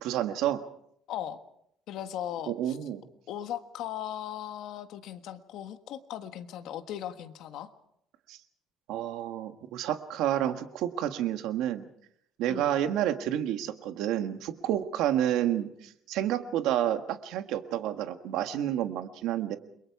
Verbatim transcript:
부산에서? 어. 그래서 오. 오사카도 괜찮고 후쿠오카도 괜찮은데 어디가 괜찮아? 어, 오사카랑 후쿠오카 중에서는 응. 내가 옛날에 들은 게 있었거든. 후쿠오카는 생각보다 딱히 할 게 없다고 하더라고. 맛있는 건 많긴 한데.